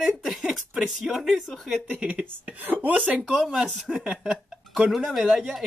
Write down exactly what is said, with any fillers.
entre expresiones, ojetes. Usen comas. Con una medalla